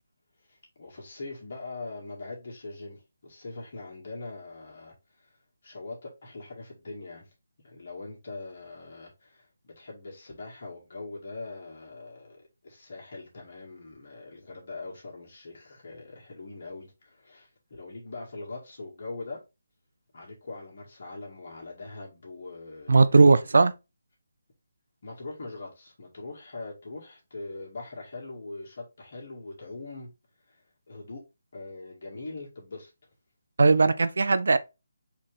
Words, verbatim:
وفي الصيف بقى ما بعدش يا جيمي، الصيف احنا عندنا شواطئ احلى حاجة في الدنيا يعني. يعني لو انت بتحب السباحة والجو ده، الساحل تمام، الغردقة وشرم الشيخ حلوين قوي. لو ليك بقى في الغطس والجو ده، عليكوا على مرسى علم وعلى دهب و مطروح صح؟ مطروح مش غطس، مطروح تروح ت- بحر حلو وشط حلو وتعوم، هدوء آه، جميل تتبسط. طيب انا كان في حد